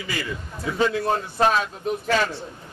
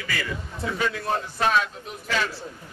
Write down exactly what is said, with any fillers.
needed, depending on the size of those cannons.